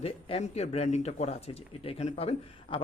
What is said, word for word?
M K ব্র্যান্ডিংটা করা আছে, যে এটা এখানে পাবেন। আবার